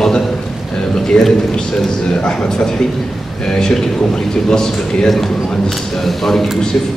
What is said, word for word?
بقيادة الأستاذ أحمد فتحي، شركة كونكريت بلس بقيادة المهندس طارق يوسف.